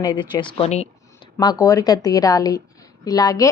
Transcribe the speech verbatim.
అనేది చేసుకొని మా కోరిక తీరాలి. ఇలాగే